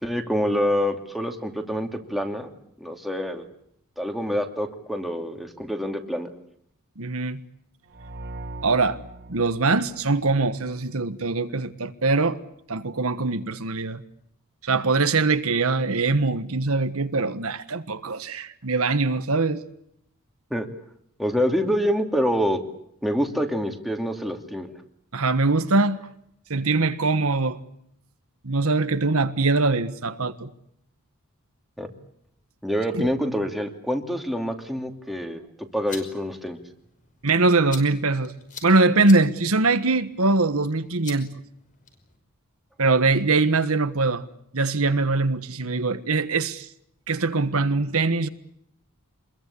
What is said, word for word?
Sí, como la suela es completamente plana, no sé, algo me da toque cuando es completamente plana. Ujú. Ahora, los Vans son cómodos, eso sí te, lo te lo tengo que aceptar, pero tampoco van con mi personalidad. O sea, podría ser de que ah, emo y quién sabe qué, pero nada, tampoco, o sea, me baño, ¿sabes? O sea, sí soy emo, pero me gusta que mis pies no se lastimen. Ajá, me gusta sentirme cómodo, no saber que tengo una piedra de zapato. Ah. Y a ver, opinión controversial. ¿Cuánto es lo máximo que tú pagarías por unos tenis? Menos de dos mil pesos. Bueno, depende. Si son Nike, puedo dos mil quinientos. Pero de, de ahí más yo no puedo. Ya sí, ya me duele muchísimo. Digo, es, es que estoy comprando un tenis